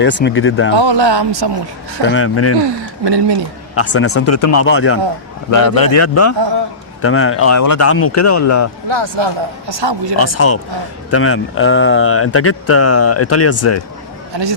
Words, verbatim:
اسم الجديد ده يعني؟ اه والله يا عم صمول. تمام. منين؟ من المنيا. احسن ناس. انتوا الاتنين مع بعض يعني؟ اه بلديات بقى؟ اه تمام. اه ولاد عمه وكده ولا؟ لا اصحاب اصحاب وجيران. اصحاب. آه. تمام. آه انت جيت آه ايطاليا ازاي؟ انا جيت